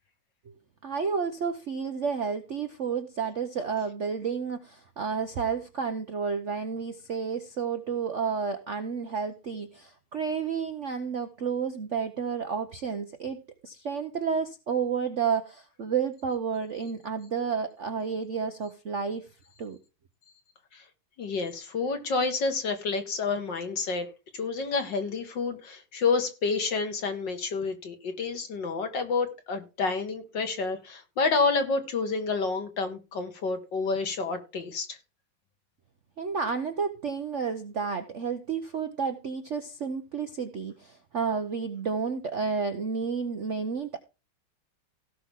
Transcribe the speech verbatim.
I also feel the healthy foods that is uh, building uh, self control when we say so to uh, unhealthy craving and the close better options. It strengthens over the willpower in other uh, areas of life too. Yes, food choices reflects our mindset. Choosing a healthy food shows patience and maturity. It is not about a dining pressure, but all about choosing a long-term comfort over a short taste. And another thing is that healthy food that teaches simplicity. Uh, we don't uh, need many